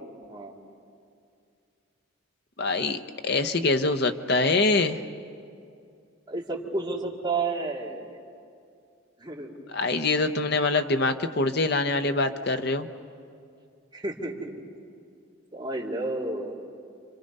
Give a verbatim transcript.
भाई ऐसे कैसे हो सकता है? भाई सब कुछ हो सकता है। भाई ये तो तुमने मतलब दिमाग के पुर्जे हिलाने वाली बात कर रहे हो। समझ लो।